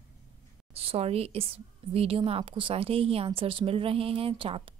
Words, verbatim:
Sorry, इस video में आपको सारे ही आंसर्स मिल रहे हैं। आप